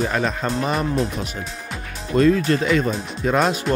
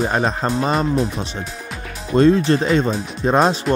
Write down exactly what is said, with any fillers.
على حمام منفصل، ويوجد أيضا فراش